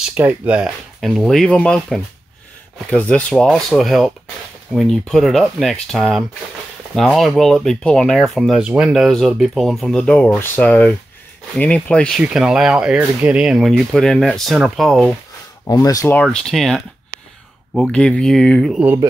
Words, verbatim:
escape that, and leave them open, because this will also help when you put it up next time. Not only will it be pulling air from those windows, it'll be pulling from the door. So any place you can allow air to get in when you put in that center pole on this large tent will give you a little bit